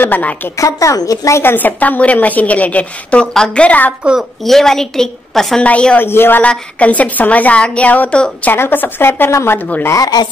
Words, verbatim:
बना के खत्म। इतना ही कंसेप्ट था मूरे मशीन के रिलेटेड। तो अगर आपको ये वाली ट्रिक पसंद आई हो, ये वाला कंसेप्ट समझ आ गया हो, तो चैनल को सब्सक्राइब करना मत भूलना यार।